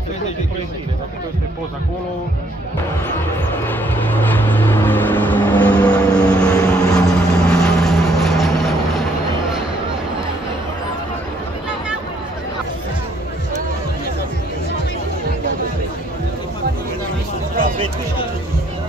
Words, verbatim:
treizeci de kilograme. Dacă te pozi acolo.